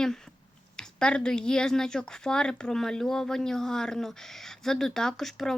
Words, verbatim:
Спереду є значок фари, промальовані гарно. Ззаду також промальовані.